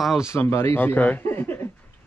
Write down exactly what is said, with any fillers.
somebody. Okay.